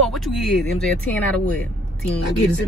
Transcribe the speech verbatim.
What you get? M J, a ten out of what? ten. I get it.